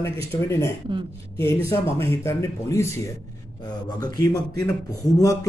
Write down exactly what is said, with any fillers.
ඉෂ්ට වෙන්නේ නැහැ. ඒ නිසා මම හිතන්නේ පොලිසිය වගකීමක් තියෙන පුහුණුවක්